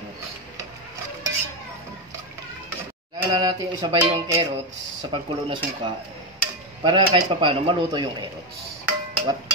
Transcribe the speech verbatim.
Kailangan na natin isabay yung carrots sa pagkulo na suka para kahit papano maluto yung carrots. What?